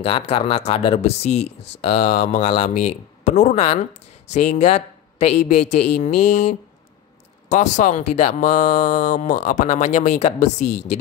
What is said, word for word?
Ingat, karena kadar besi e, mengalami penurunan sehingga T I B C ini kosong, tidak me, me, apa namanya mengikat besi. Jadi